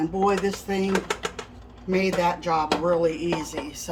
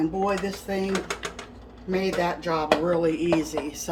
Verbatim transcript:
And boy, this thing made that job really easy. So